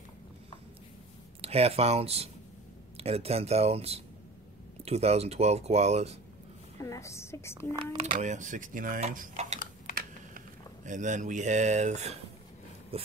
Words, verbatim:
half ounce and a tenth ounce. two thousand twelve koalas. And that's sixty-nine. Oh yeah, sixty-nines. And then we have